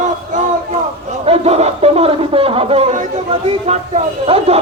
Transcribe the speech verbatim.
এই জবাব তোমার দিতে হবে।